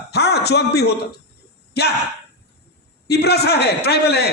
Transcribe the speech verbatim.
हाँ चौक भी होता था। क्या इब्रासा है, ट्राइबल है,